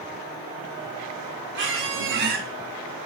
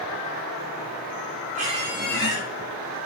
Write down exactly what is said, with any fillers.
(no speech)